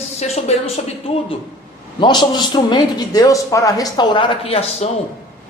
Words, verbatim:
ser soberano sobre tudo. Nós somos instrumento de Deus para restaurar a criação.